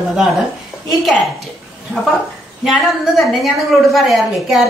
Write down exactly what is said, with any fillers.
ാണ് ഈ ക്യാരറ്റ്. അപ്പൊ ഞാനൊന്ന് തന്നെ ഞാൻ നിങ്ങളോട് പറയാറില്ലേ, ക്യാരറ്റ്